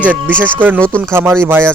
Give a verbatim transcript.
বিশেষ করে নতুন খামারি ভাই